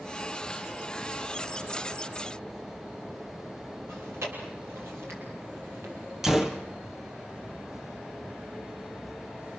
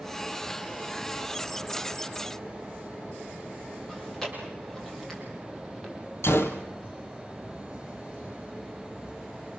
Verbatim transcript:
(no speech)